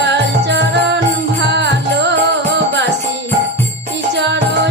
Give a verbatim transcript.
চরণ ভালোবাসি চরণ